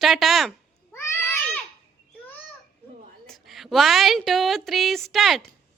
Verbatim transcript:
Tata one two three start.